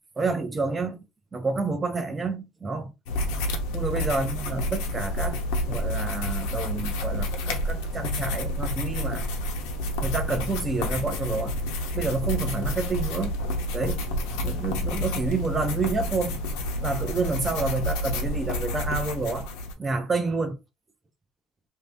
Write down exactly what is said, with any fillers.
đó là thị trường nhé, nó có các mối quan hệ nhé. Đó, không được bây giờ là tất cả các gọi là đầu gọi là các, các trang trại hoa thú y mà người ta cần thuốc gì là người gọi cho nó. Bây giờ nó không cần phải marketing nữa đấy, nó, nó, nó chỉ đi một lần duy nhất thôi là tự dưng lần sau là người ta cần cái gì là người ta ao luôn đó, nhà tênh luôn.